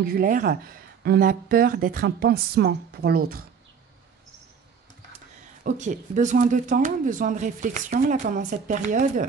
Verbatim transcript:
angulaire, on a peur d'être un pansement pour l'autre. Ok, besoin de temps, besoin de réflexion là pendant cette période.